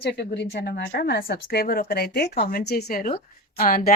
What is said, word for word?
చెట్టు గురించి అన్నమాట. మన సబ్స్క్రైబర్ ఒకరైతే కామెంట్ చేశారు